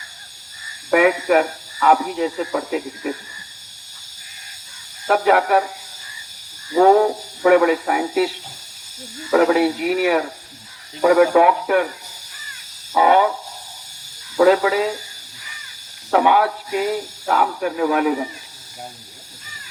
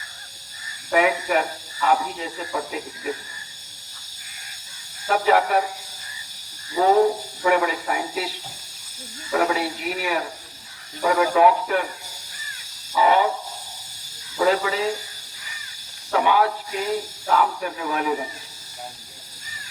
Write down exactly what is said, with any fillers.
बैठकर आप ही जैसे पढ़ते लिखते थे। तब जाकर वो बड़े बड़े साइंटिस्ट, बड़े बड़े इंजीनियर, बड़े बड़े डॉक्टर और बड़े बड़े समाज के काम करने वाले बने।